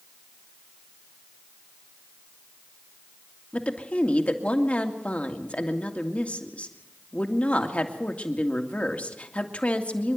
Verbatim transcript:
But the penny that one man finds and another misses would not, had fortune been reversed, have transmuted